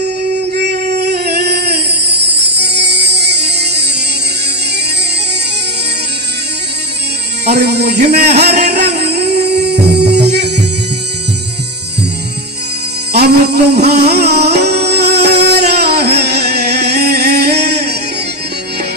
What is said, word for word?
अरे मुझ में हर रंग अब तुम्हारा